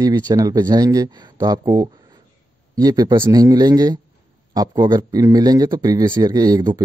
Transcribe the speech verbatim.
किसी भी चैनल पे जाएंगे तो आपको ये पेपर्स नहीं मिलेंगे। आपको अगर मिलेंगे तो प्रीवियस ईयर के एक दो